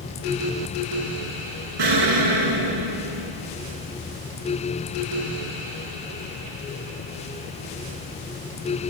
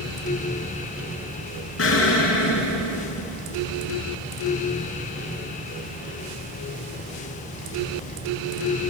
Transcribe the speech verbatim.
(no speech)